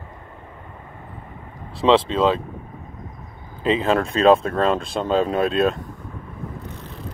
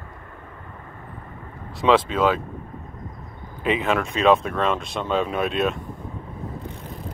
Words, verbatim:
This must be like eight hundred feet off the ground or something, I have no idea.